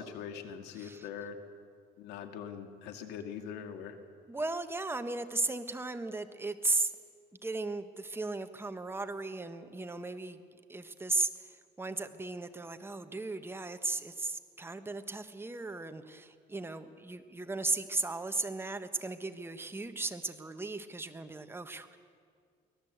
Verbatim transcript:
situation and see if they're not doing as good either, or? Well, yeah, I mean, at the same time that it's getting the feeling of camaraderie, and, you know, maybe if this winds up being that they're like, oh, dude, yeah, it's it's kind of been a tough year, and, you know, you, you're going to seek solace in that. It's going to give you a huge sense of relief because you're going to be like, oh, phew,